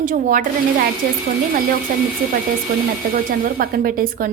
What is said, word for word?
కొంచెం వాటర్ అనేది యాడ్ చేసుకోండి. మళ్ళీ ఒకసారి మిక్సీ పట్టేసుకోండి. మెత్తగా వచ్చేంత వరకు పక్కన పెట్టేసుకోండి.